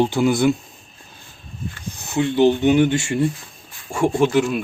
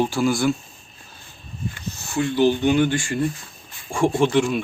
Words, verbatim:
Oltanızın full dolduğunu düşünün. O, o durumda.